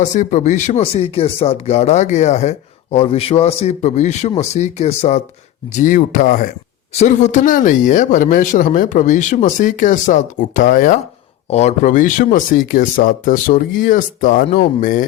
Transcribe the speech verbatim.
विश्वासी प्रभु यीशु मसीह के साथ गाड़ा गया है और विश्वासी प्रभु यीशु मसीह के साथ जी उठा है। सिर्फ उतना नहीं है, परमेश्वर हमें प्रभु यीशु मसीह के साथ उठाया और प्रभु यीशु मसीह के साथ स्वर्गीय स्थानों में